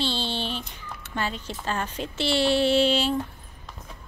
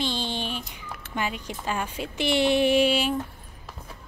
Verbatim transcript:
Nih, mari kita fitting.